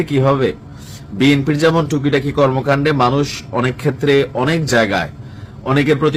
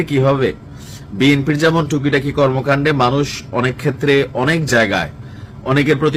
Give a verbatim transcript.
কি হবে? বিএনপির যেমন টুকিটাকি কর্মকাণ্ডে মানুষ অনেক ক্ষেত্রে অনেক জায়গায় অনেকের প্রতি